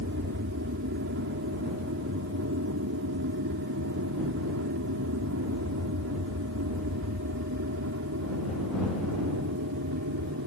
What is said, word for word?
(no speech)